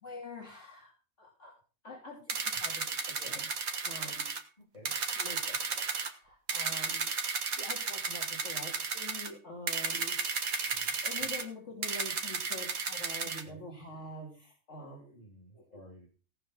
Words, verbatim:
where I, I've just decided to forgive um, Lucas. Um, yeah, I've talked about this a lot. We, um, and we don't have a good relationship at all. We never have. Um,